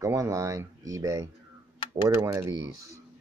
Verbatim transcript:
Go online, eBay, order one of these.